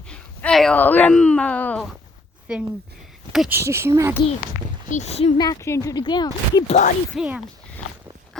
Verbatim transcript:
Ej, Remo! Then gets the Shumaki. He smacked into the ground. He body slams.